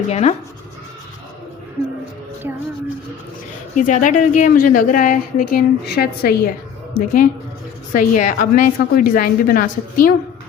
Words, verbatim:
गया ना, क्या ये ज़्यादा डर गया मुझे लग रहा है, लेकिन शायद सही है। देखें सही है। अब मैं इसका कोई डिज़ाइन भी बना सकती हूँ।